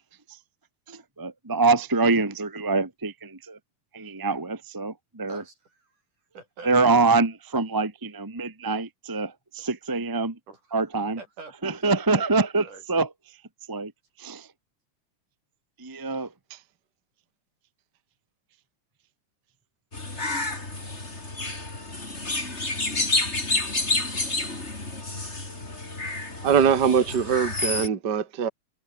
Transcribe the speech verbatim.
But the Australians are who I have taken to hanging out with, so they're they're on from like you know midnight to six a m our time. So it's like, yeah. I don't know how much you heard, Ben, but uh,